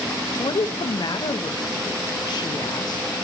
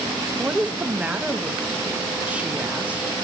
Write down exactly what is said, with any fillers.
"What is the matter with you?" she asked.